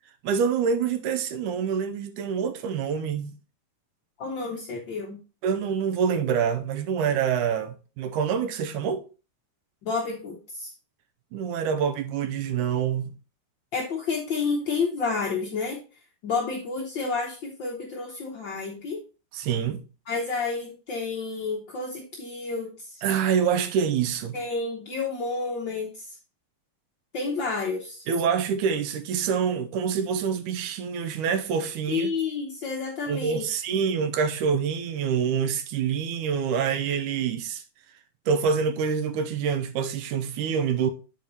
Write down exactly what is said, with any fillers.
Mas eu não lembro de ter esse nome, eu lembro de ter um outro nome. Qual nome você viu? Eu não, não vou lembrar, mas não era. Qual o nome que você chamou? Bob Goods. Não era Bob Goods, não. É porque tem, tem vários, né? Bob Goods eu acho que foi o que trouxe o hype. Sim. Mas aí tem Cozy Cutes, Ah, eu acho que é isso. tem Gil Moments, tem vários. Eu acho que é isso, que são como se fossem uns bichinhos, né, fofinhos. Isso, Um exatamente. ursinho, um cachorrinho, um esquilinho, aí eles estão fazendo coisas do cotidiano, tipo assistir um filme,